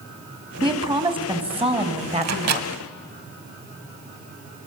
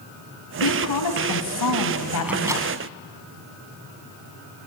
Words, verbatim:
We promised them solemnly that we would.